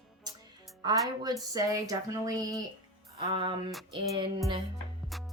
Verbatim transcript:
I would say definitely um, in